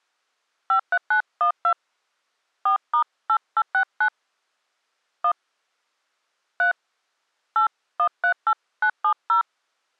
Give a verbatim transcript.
(no speech)